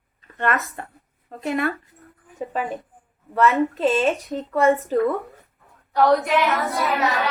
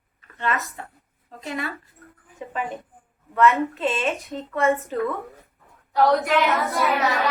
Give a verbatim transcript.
రాస్తా, ఓకేనా? చెప్పండి. One cage equals to thousand